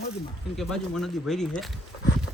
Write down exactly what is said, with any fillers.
નદીમાં કેમ કે બાજુમાં નદી ભરી છે